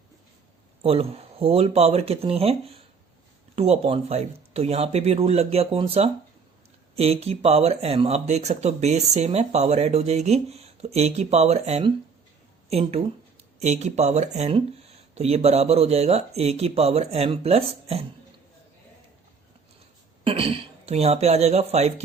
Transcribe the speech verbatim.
और whole power कितनी है, टू अपॉन फाइव। तो यहां पे भी रूल लग गया कौन सा, ए की पावर एम। आप देख सकते हो बेस सेम है, पावर ऐड हो जाएगी, तो ए की पावर एम इंटू ए की पावर एन, तो ये बराबर हो जाएगा ए की पावर एम प्लस एन। तो यहां पे आ जाएगा फाइव की